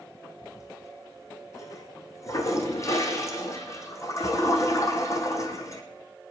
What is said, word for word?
(no speech)